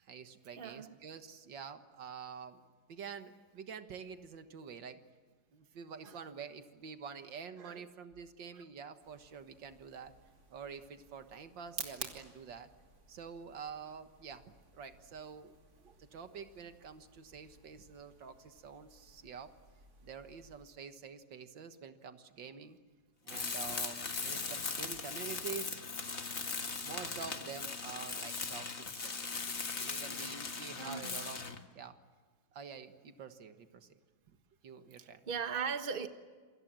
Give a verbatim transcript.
I used to play games Yeah. because yeah, uh, we can we can take it in a two way. Like if we wa- if want to if we want to earn money from this gaming, yeah, for sure we can do that. Or if it's for time pass, yeah, we can do that. So uh, yeah, right. So the topic when it comes to safe spaces or toxic zones, yeah, there is some safe safe spaces when it comes to gaming, and um, when it comes to gaming communities, most of them are like toxic zones. Even we, we have a lot of yeah. Oh yeah, you, you proceed, you proceed. You your turn. Yeah, as